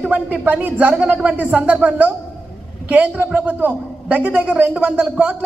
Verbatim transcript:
ఎటువంటి పని జరగనటువంటి సందర్భంలో కేంద్ర ప్రభుత్వం దగ్గర దగ్గర రెండు వందల కోట్ల